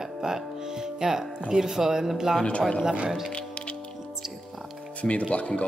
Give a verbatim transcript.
But yeah, beautiful in the black or the leopard. Let's do the black. For me, the black and gold.